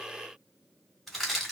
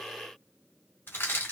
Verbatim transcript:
(no speech)